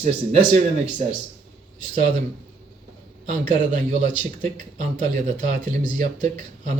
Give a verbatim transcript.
Ne söylemek istersin? Üstadım, Ankara'dan yola çıktık. Antalya'da tatilimizi yaptık.